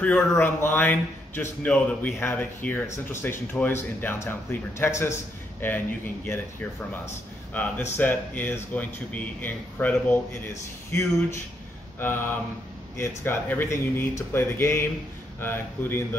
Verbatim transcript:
pre-order online, just know that we have it here at Central Station Toys in downtown Cleburne, Texas, and you can get it here from us. Uh, this set is going to be incredible. It is huge. Um, it's got everything you need to play the game, uh, including the